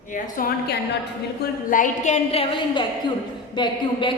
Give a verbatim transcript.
Yeah, sound cannot, बिल्कुल light can travel in vacuum, vacuum, vacuum